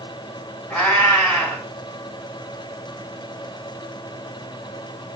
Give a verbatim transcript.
(no speech)